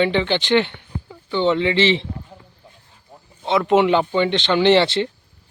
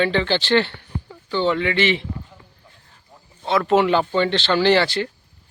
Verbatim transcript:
পয়েন্টের কাছে তো অলরেডি অর্পণ লাভ পয়েন্টের সামনেই আছে।